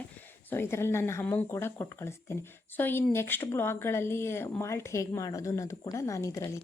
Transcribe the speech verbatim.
So ಇದರಲ್ಲಿ ನನ್ನ ಅಮ್ಮಂಗೆ ಕೂಡ ಕೊಟ್ಟು ಕಳಿಸ್ತೀನಿ. ಸೊ ಇನ್ನು ನೆಕ್ಸ್ಟ್ ಬ್ಲಾಗ್ಗಳಲ್ಲಿ ಮಾಲ್ಟ್ ಹೇಗೆ ಮಾಡೋದು ಅನ್ನೋದು ಕೂಡ ನಾನು ಇದರಲ್ಲಿ